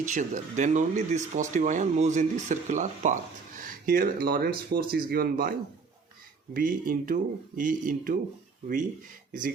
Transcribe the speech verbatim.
each other, then only this positive ion moves in the circular path. Here Lorentz force is given by B into E into V is equal